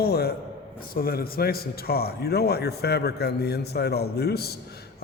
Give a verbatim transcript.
pull it so that it's nice and taut. You don't want your fabric on the inside all loose.